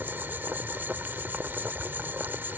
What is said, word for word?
(no speech)